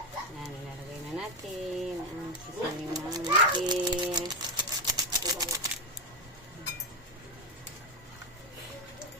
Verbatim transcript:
Na, nilalagay na natin ang seasoning ng noodles.